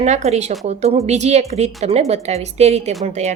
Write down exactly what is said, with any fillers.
ના કરી શકો તો હું બીજી એક રીત તમને બતાવીશ, તે રીતે પણ તૈયાર